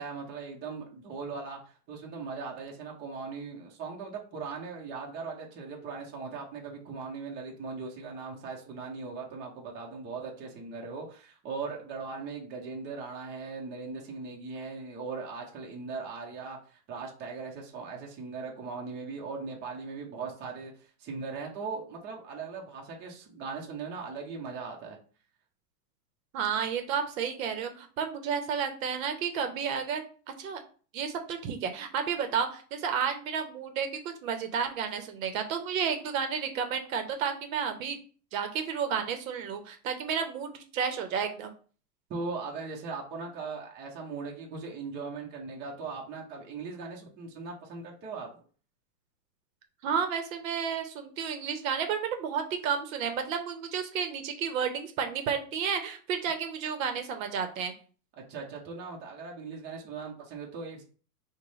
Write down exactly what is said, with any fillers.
है मतलब एकदम ढोल वाला। तो उसमें तो मजा आता है। जैसे ना कुमाऊनी सॉन्ग तो मतलब पुराने यादगार वाले अच्छे रहते हैं, पुराने सॉन्ग होते हैं। आपने कभी कुमाऊनी में ललित मोहन जोशी का नाम शायद सुना नहीं होगा, तो मैं आपको बता दूं बहुत अच्छे सिंगर है वो। और गढ़वाल में गजेंद्र राणा है, नरेंद्र सिंह नेगी है, और आजकल इंदर आर्या, राज टाइगर, ऐसे सॉ- ऐसे सिंगर है कुमाऊनी में भी, और नेपाली में भी बहुत सारे सिंगर हैं। तो मतलब अलग अलग भाषा के गाने सुनने में ना अलग ही मजा आता है। हाँ, ये तो आप सही कह रहे हो। पर मुझे ऐसा लगता है ना कि कभी अगर, अच्छा, ये सब तो ठीक है। आप ये बताओ, जैसे आज मेरा मूड है कि कुछ मजेदार गाने सुनने का, तो मुझे एक दो गाने रिकमेंड कर दो ताकि मैं अभी जाके फिर वो गाने सुन लूं, ताकि मेरा मूड फ्रेश हो जाए एकदम। तो अगर जैसे आपको ना क- ऐसा मूड है कि कुछ इंजॉयमेंट करने का, तो आप ना कब इंग्लिश गाने सुन, सुनना पसंद करते हो आप? हाँ, वैसे मैं सुनती हूँ इंग्लिश गाने, पर मैंने बहुत ही कम सुने हैं। मतलब मु- मुझे उसके नीचे की वर्डिंग्स पढ़नी पड़ती हैं, फिर जाके मुझे वो गाने समझ आते हैं। अच्छा अच्छा, तो ना होता अगर आप इंग्लिश गाने सुनना पसंद है तो एक